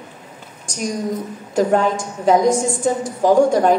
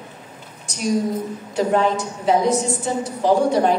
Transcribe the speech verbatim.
to the right value system, to follow the right